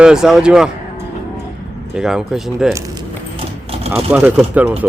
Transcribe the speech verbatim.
싸우지마. 얘가 암컷인데 아빠를 겁 닮아서